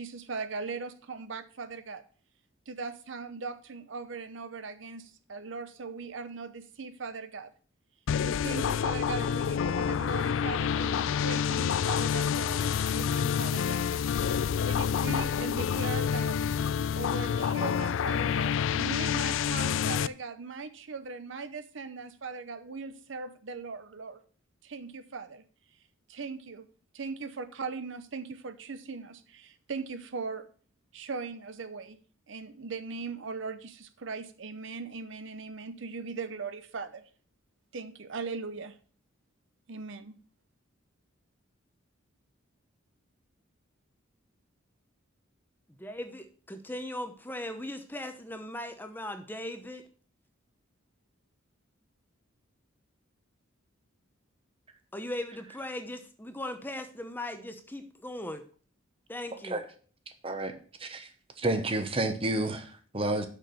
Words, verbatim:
Jesus, Father God, let us come back, Father God, to that sound doctrine over and over against uh, Lord, so we are not deceived, Father God. Father God, my children, my descendants, Father God, will serve the Lord, Lord. Thank you, Father. Thank you. Thank you for calling us. Thank you for choosing us. Thank you for showing us the way. In the name of Lord Jesus Christ, amen, amen, and amen. To you be the glory, Father. Thank you. Hallelujah. Amen. David, continue on praying. We just passing the mic around David. Are you able to pray? Just we're going to pass the mic. Just keep going. Thank you. Okay. All right. Thank you. Thank you, Lord.